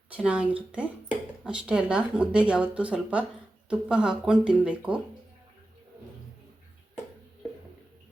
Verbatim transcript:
ಚೆನ್ನಾಗಿರುತ್ತೆ. ಅಷ್ಟೇ ಅಲ್ಲ, ಮುದ್ದೆಗೆ ಯಾವತ್ತೂ ಸ್ವಲ್ಪ ತುಪ್ಪ ಹಾಕ್ಕೊಂಡು ತಿನ್ನಬೇಕು.